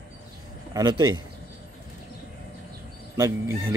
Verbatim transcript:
ano to eh, nag